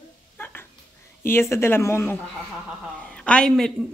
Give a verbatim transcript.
Y este es de la mono. Ay, me...